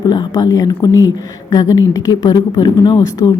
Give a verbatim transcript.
ఆపాలి అనుకుని గగన్ ఇంటికి పరుగు పరుగున వస్తూ